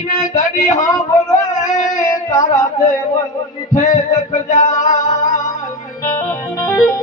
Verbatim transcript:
ઘડી હા બોલે તારા દેવલ મીઠે દેખ જા